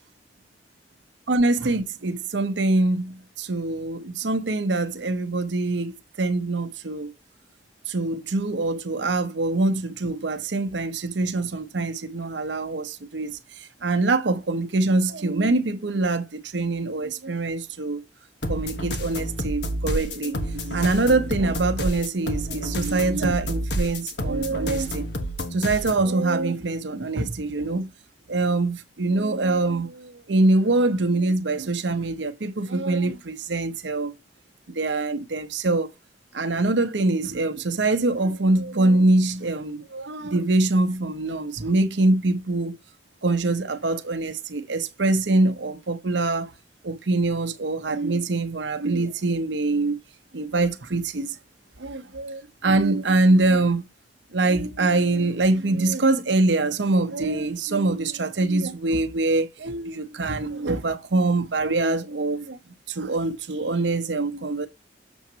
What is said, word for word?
Honestly, it's it's something to it's something that everybody tend not to to do or to have or want to do, but at the same time situation sometimes did not allow us to do it. And lack of communication skill, many people lack the training or experience to communicate honesty correctly. And another thing about honesty is, is societal influence on honesty. Societal also have influence on honesty, you know. Um you know um in a world dominated by social media, people frequently present um their themselves. And another thing is, um, society often punish um, deviation from norms, making people conscious about honesty. Expressing unpopular opinions or admitting vulnerability may invite criticism. And and um like I like we discussed earlier, some of the some of the strategies way where you can overcome barriers of to on to honest um conversation